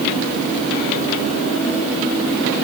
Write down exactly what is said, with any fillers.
(no speech)